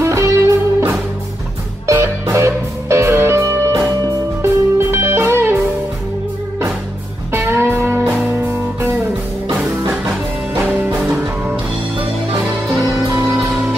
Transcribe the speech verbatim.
(no speech)